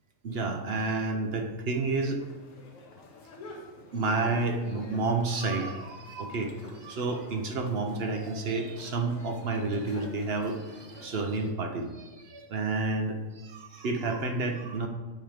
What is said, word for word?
Yeah, and the thing is, my mom's side, okay, so instead of mom's side I can say some of my relatives they have surname Patil, and it happened that you know